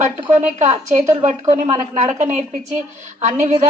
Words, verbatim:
పట్టుకొని చేతులు పట్టుకొని మనకు నడక నేర్పించి అన్ని విధాలు